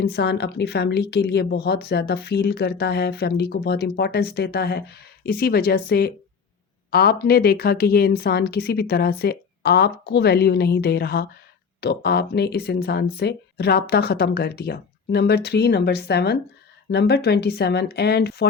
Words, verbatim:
इंसान अपनी फैमिली के लिए बहुत ज़्यादा फ़ील करता है, फैमिली को बहुत इम्पोर्टेंस देता है। इसी वजह से आपने देखा कि ये इंसान किसी भी तरह से आपको वैल्यू नहीं दे रहा, तो आपने इस इंसान से राब्ता ख़त्म कर दिया। Number three, number seven, number twenty seven and